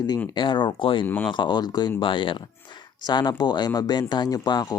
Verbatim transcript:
Error coin mga ka-altcoin buyer. Sana po ay mabentahan nyo pa ako